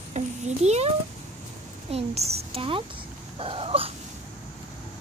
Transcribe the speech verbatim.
a video instead. Oh.